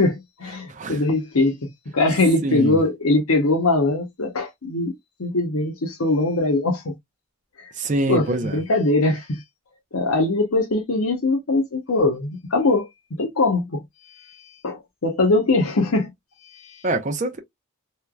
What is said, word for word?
Todo respeito. O cara, ele pegou, Sim, ele pegou uma lança e simplesmente solou um dragão. sim, Pô, pois é. brincadeira. Ali depois que ele fez isso, eu falei assim, pô, acabou. Não tem como, pô. Vai fazer o quê? É, com certeza.